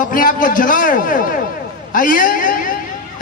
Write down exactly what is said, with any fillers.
अपने आप को जगाओ, आइए